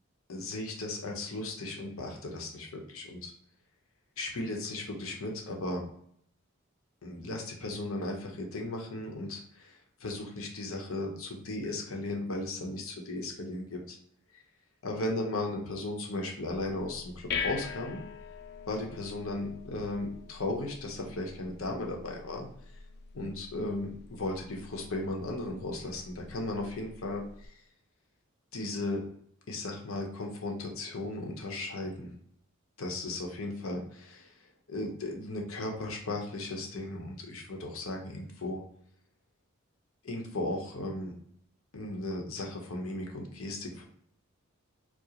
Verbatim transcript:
sehe ich das als lustig und beachte das nicht wirklich und spiele jetzt nicht wirklich mit, aber hm, lass die Person dann einfach ihr Ding machen und versuche nicht die Sache zu deeskalieren, weil es dann nichts zu deeskalieren gibt. Aber wenn dann mal eine Person zum Beispiel alleine aus dem Club rauskam, war die Person dann ähm, traurig, dass da vielleicht keine Dame dabei war und ähm, wollte die Frust bei jemand anderem rauslassen. Da kann man auf jeden Fall diese, ich sag mal, Konfrontation unterscheiden. Das ist auf jeden Fall äh, ein körpersprachliches Ding und ich würde auch sagen, irgendwo, irgendwo auch ähm, eine Sache von Mimik und Gestik.